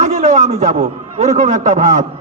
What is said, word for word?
গেলেও আমি যাব, এরকম একটা ভাব।